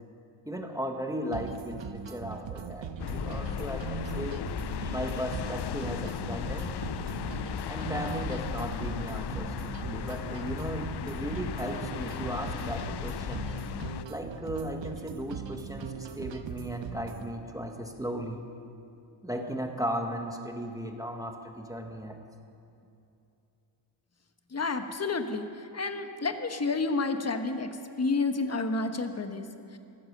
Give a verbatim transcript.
Even ordinary life feels richer after that. Also, I can say my perspective has expanded, and traveling does not give me answers quickly, but uh, you know, it, it really helps me to ask better questions. Like uh, I can say those questions stay with me and guide me choices slowly, like in a calm and steady way long after the journey ends. Yeah, absolutely. And let me share you my traveling experience in Arunachal Pradesh.